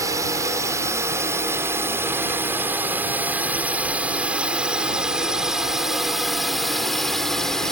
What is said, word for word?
(no speech)